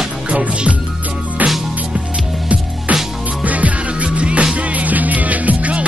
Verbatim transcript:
Coach.